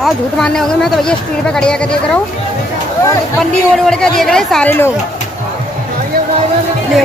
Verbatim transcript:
और झूठ मारने होंगे, मैं तो भैया स्टूल पे खड़े देख रहा हूँ और पन्नी ओढ़ ओढ़ के देख रहे हैं सारे लोग।